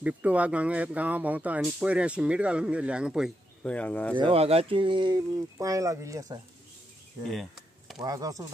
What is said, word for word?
बिबटो वाघ हांगा गांवां भोंवता आनी पयर शिमीट घालून गेले हांगा पळय पळय हांगा वाघाची पांय लागिल्ली आसा वाघ असो